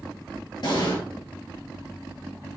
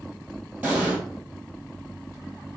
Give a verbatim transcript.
(no speech)